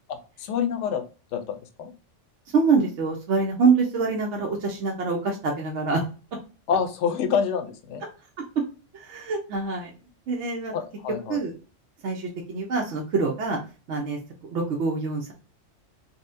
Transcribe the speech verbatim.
あ、座りながらだったんですか？そうなんですよ。座りなほんとに座りながら、お茶しながら、お菓子食べながら。ああ、そういう感じなんですね。はい。でね、ま、は結はいはい。局、最終的にはその黒が、まあね、そころくごよんさ